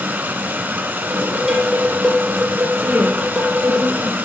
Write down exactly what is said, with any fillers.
Iya.